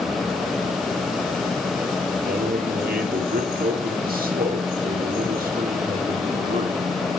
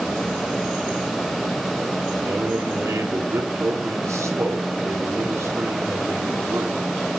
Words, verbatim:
Everett made the good opening slow, but the Willis Street Company was working.